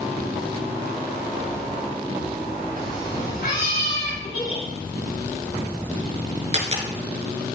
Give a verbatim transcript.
(no speech)